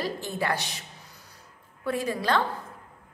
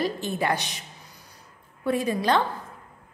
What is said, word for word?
E dash. புரியுதுங்களா?